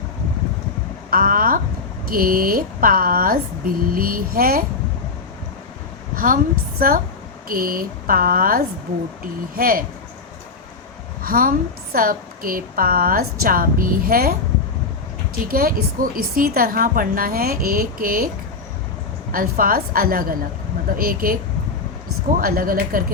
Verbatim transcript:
आपके पास बिल्ली है, हम सब के पास बोटी है, हम सब के पास चाबी है। ठीक है, इसको इसी तरह पढ़ना है, एक एक अल्फाज अलग अलग, मतलब एक एक इसको अलग अलग करके